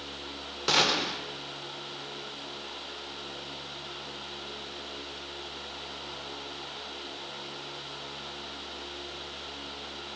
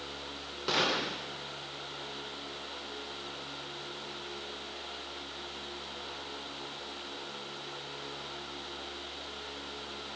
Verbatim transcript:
(no speech)